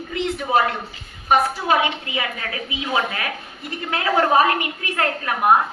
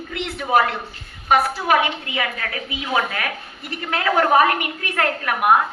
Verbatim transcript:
increased volume. First volume three hundred V one. இதுக்கு மேல ஒரு வால்யூம் இன்க்ரீஸ் ஆயிருக்கலாமா?